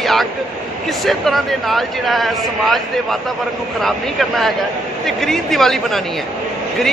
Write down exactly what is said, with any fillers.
ਅੱਗ ਕਿਸੇ ਤਰ੍ਹਾਂ ਦੇ ਨਾਲ ਜਿਹੜਾ ਹੈ ਸਮਾਜ ਦੇ ਵਾਤਾਵਰਨ ਨੂੰ ਖਰਾਬ ਨਹੀਂ ਕਰਨਾ ਹੈਗਾ ਤੇ ਗ੍ਰੀਨ ਦੀਵਾਲੀ ਬਣਾਉਣੀ ਹੈ।